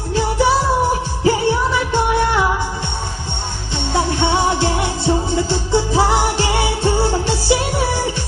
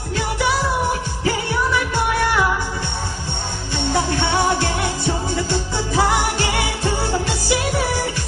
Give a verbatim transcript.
여자로 태어날 거야. 당당하게 좀 더 꿋꿋하게 두 번 다시는